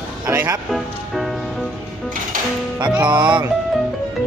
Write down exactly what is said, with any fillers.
อะไรครับฟักทอง